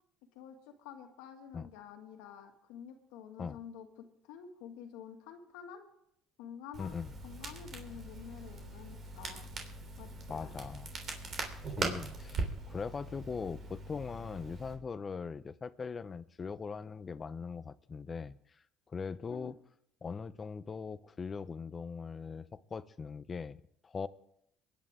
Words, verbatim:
이렇게 홀쭉하게 빠지는 게 아니라 근육도 어느 어. 정도 붙은 보기 좋은 탄탄한 건강, 응, 응. 건강해 보이는 몸매를 얘기하니까 맞아. 그래가지고 보통은 유산소를 이제 살 빼려면 주력을 하는 게 맞는 것 같은데 그래도 음, 어느 정도 근력 운동을 섞어주는 게 더